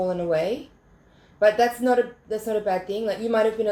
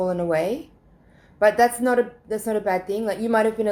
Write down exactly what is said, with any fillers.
fallen away. But that's not a that's not a bad thing. Like, you might have been